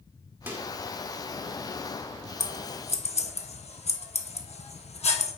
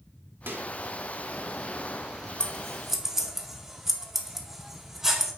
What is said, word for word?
(no speech)